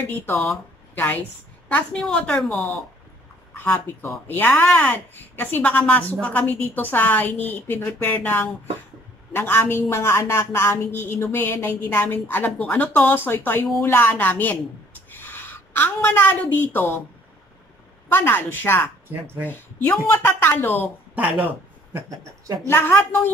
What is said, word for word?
dito, guys. Tapos may water mo, happy ko. Ayan. Kasi baka masuka kami dito sa ini-repair ng ng aming mga anak na aming iinumin na hindi namin alam kung ano to. So, ito ay hulaan namin. Ang manalo dito, panalo siya. Siyempre. Yung matatalo, talo. Lahat ng